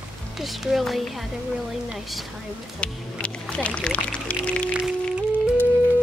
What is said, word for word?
Just really had a really nice time with them. Thank you.